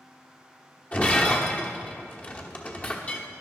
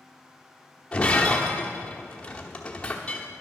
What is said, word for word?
(no speech)